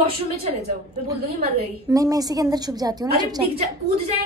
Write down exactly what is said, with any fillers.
Washroom में चले जाओ, मैं बोल दूंगी मर गई। नहीं मैं इसी के अंदर छुप जाती हूँ ना, कूद जाए